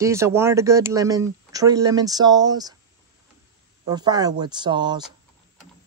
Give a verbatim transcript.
These are one of the good lemon tree lemon saws or firewood saws.